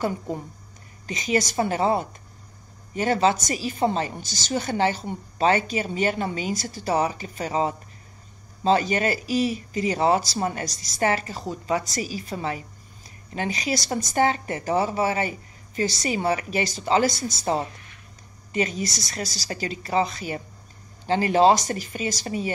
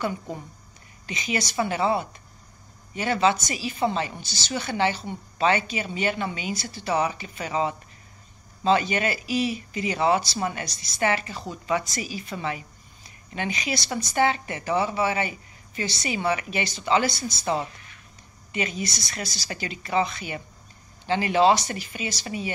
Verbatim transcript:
kan kom. Die gees van raad. Here, wat sê U van my? Ons is so geneig om baie keer meer na mense toe te hardloop vir raad. Maar Here, U wie die raadsman is, die sterke God, wat sê U vir my? En dan die gees van sterkte, daar waar hy vir jou sê, maar jy is tot alles in staat, deur Jesus Christus wat jou die krag gee. Dan die laaste, die vrees van die Here.